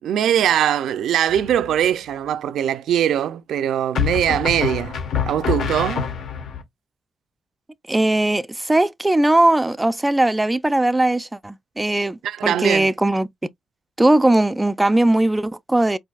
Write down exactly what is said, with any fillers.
Media, la vi pero por ella nomás, porque la quiero, pero media, media. ¿A vos te gustó? Eh, ¿sabes que no? O sea, la, la vi para verla a ella, eh, Ah, porque también. como que tuvo como un, un cambio muy brusco